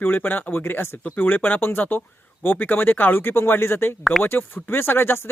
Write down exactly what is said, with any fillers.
पिवळेपणा वगैरे असेल तो पिवळेपणा पण जातो, गहू पिकामध्ये काळुकी पण वाढली जाते, गव्हाचे फुटवे सगळ्यात जास्त